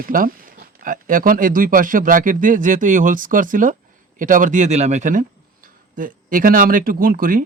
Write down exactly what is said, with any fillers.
লিখলাম। এখন এই দুই পাশে ব্র্যাকেট দিয়ে যেহেতু এই হোল স্কোয়ার ছিল এটা আবার দিয়ে দিলাম এখানে। এখানে আমরা একটু গুণ করি,